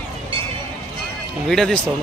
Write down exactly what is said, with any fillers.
Video తీస్తావు.